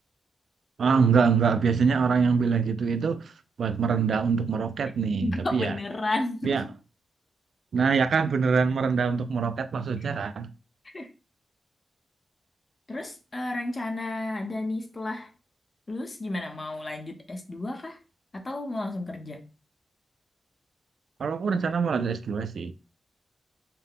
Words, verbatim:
Ah, enggak, enggak. Biasanya orang yang bilang gitu itu buat merendah untuk meroket nih. Enggak Tapi ya, beneran. ya, nah ya kan beneran merendah untuk meroket maksudnya kan. Terus eh, rencana Dani setelah lulus gimana? Mau lanjut S dua kah? Atau mau langsung kerja? Kalau aku rencana mau lanjut S dua sih.